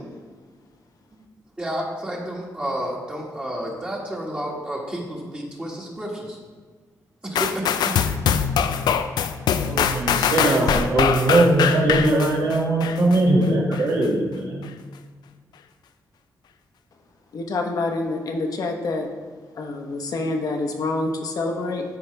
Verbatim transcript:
Yeah, it's like them, uh, them, uh, that turn out, uh, keepers be twisted scriptures. You're talking about in the, in the chat that um, was saying that it's wrong to celebrate?